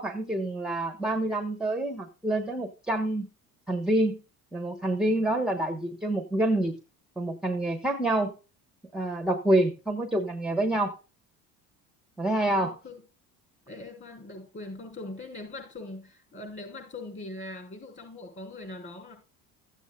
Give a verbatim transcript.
khoảng chừng là ba mươi lăm tới hoặc lên tới một trăm thành viên, là một thành viên đó là đại diện cho một doanh nghiệp và một ngành nghề khác nhau, à, độc quyền, không có trùng ngành nghề với nhau. Bạn thấy hay không? Ê, khoan, độc quyền không trùng. Thế nếu mà trùng, ờ, nếu mà trùng thì là ví dụ trong hội có người nào đó mà